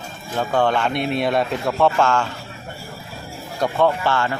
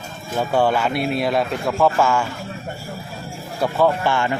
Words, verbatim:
แล้วก็ร้านนี้มีอะไรเป็นกระเพาะปลากระเพาะปลานะ